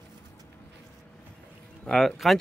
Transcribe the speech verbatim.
qancha